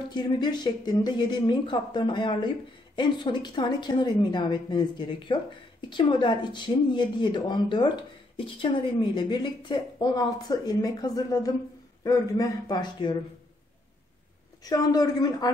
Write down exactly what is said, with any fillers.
yirmi bir şeklinde yedi ilmeğin katlarını ayarlayıp en son iki tane kenar ilmeği ilave etmeniz gerekiyor. iki model için yedi yedi on dört, iki kenar ilmeği ile birlikte on altı ilmek hazırladım. Örgüme başlıyorum. Şu anda örgümün